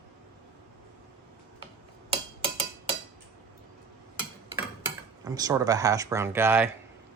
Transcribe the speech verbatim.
I'm sort of a hash brown guy.